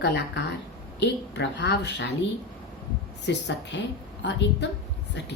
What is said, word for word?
कलाकार एक प्रभावशाली शीर्षक है और एकदम सटीक।